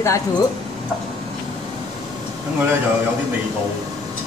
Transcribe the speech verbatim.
打煮，咁佢咧就有啲味道。